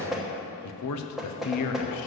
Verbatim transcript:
He forced the fear and